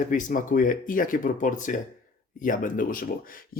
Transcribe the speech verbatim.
lepiej smakuje i jakie proporcje ja będę używał.